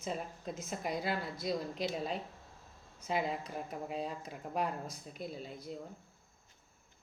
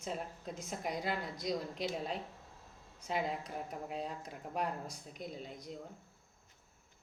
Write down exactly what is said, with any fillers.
चला कधी सकाळी रानात जेवण केलेलं आहे, साडे अकरा का बघा अकरा का बारा वाजता केलेलं आहे जेवण.